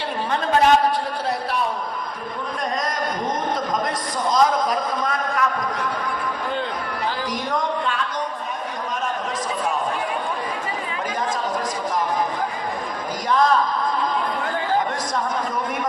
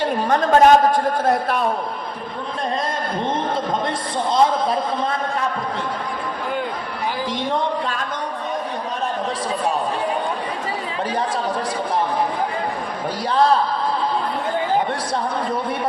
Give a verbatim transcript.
मन बना के चिलित रहता हो। त्रिपुण्य है भूत भविष्य और वर्तमान का प्रतीक। तीनों कालों का भी हमारा भविष्य बताओ। बढ़िया सा भविष्य बताओ भैया। भविष्य हम जो भी